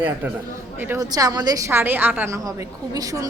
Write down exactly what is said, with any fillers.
আট আনা, এটা হচ্ছে আমাদের সাড়ে আট আনা হবে। খুবই সুন্দর